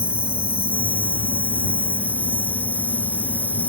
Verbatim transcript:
(no speech)